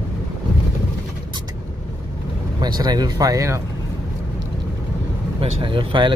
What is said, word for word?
ไม่ใช่รถไฟเนาะไม่ใช่รถไฟ